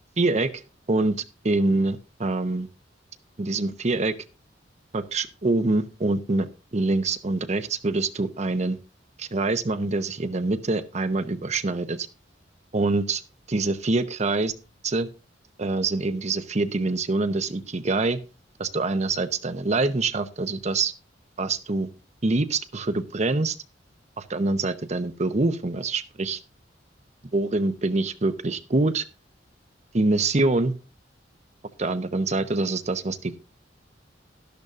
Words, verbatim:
Viereck und in, ähm, in diesem Viereck praktisch oben, unten, links und rechts würdest du einen Kreis machen, der sich in der Mitte einmal überschneidet. Und diese vier Kreise äh, sind eben diese vier Dimensionen des Ikigai, dass du einerseits deine Leidenschaft, also das, was du liebst, wofür du brennst, auf der anderen Seite deine Berufung, also sprich, worin bin ich wirklich gut, die Mission auf der anderen Seite, das ist das, was die